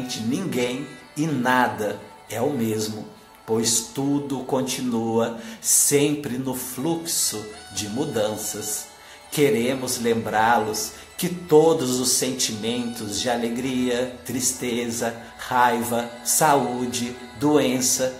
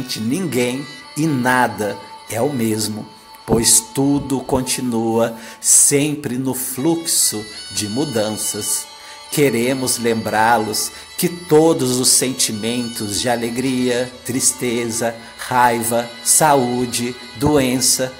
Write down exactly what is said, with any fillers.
ninguém e nada é o mesmo, pois tudo continua sempre no fluxo de mudanças. Queremos lembrá-los que todos os sentimentos de alegria, tristeza, raiva, saúde, doença